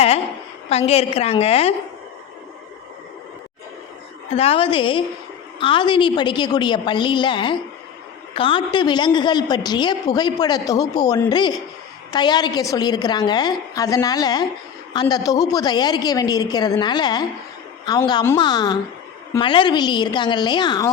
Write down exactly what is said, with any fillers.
பங்கேற்கிறாங்க. அதாவது ஆதினி படிக்கக்கூடிய பள்ளியில் காட்டு விலங்குகள் பற்றிய புகைப்பட தொகுப்பு ஒன்று தயாரிக்க சொல்லியிருக்கிறாங்க. அதனால் அந்த தொகுப்பு தயாரிக்க வேண்டி இருக்கிறதுனால அவங்க அம்மா மலர்விழி இருக்காங்க இல்லையா,